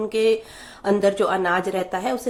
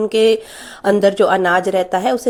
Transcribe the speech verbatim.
के अंदर जो अनाज रहता है उसे